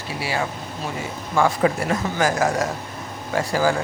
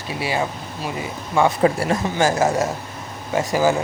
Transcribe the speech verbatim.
के लिए आप मुझे माफ़ कर देना, मैं ज़्यादा पैसे वाला